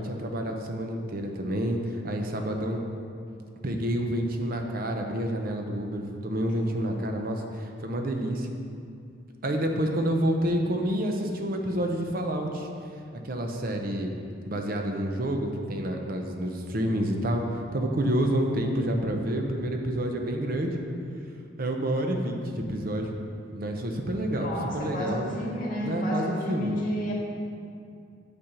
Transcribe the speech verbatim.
tinha trabalhado a semana inteira também. Aí sabadão peguei um ventinho na cara, abri a janela do Uber, tomei um ventinho na cara, nossa, foi uma delícia. Aí depois, quando eu voltei, comi e assisti um episódio de Fallout, aquela série baseada num jogo que tem na, nas, nos streamings e tal. Tava curioso há um tempo já pra ver, o primeiro episódio é bem grande, é uma hora e vinte de episódio, mas foi super legal, Nossa, super legal. Sempre, né? É, quase um filme.